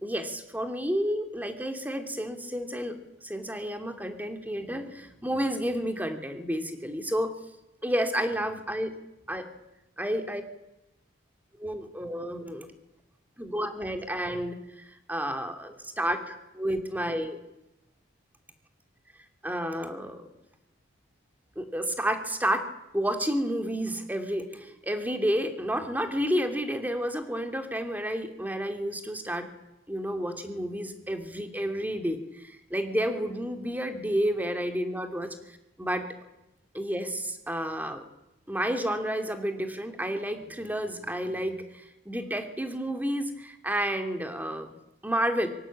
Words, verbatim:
Yes, for me, like I said, since since I since I am a content creator, movies give me content basically. So yes, I love I I I I um, go ahead and uh, start with my uh, start start watching movies every every day. Not not really every day. There was a point of time where i where i used to start, you know, watching movies every every day. Like there wouldn't be a day where I did not watch. But yes, uh, my genre is a bit different. I like thrillers, I like detective movies, and uh, Marvel.